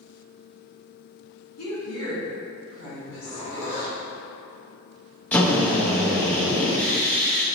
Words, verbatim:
"Here, here," cried Miss Fish.